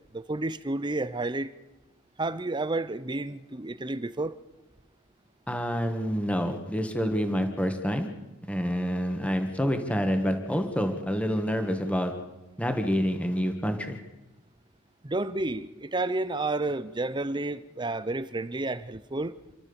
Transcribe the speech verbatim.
The food is truly a highlight. Have you ever been to Italy before? Uh, no, this will be my first time, and I'm so excited but also a little nervous about navigating a new country. Don't be. Italian are uh, generally uh, very friendly and helpful.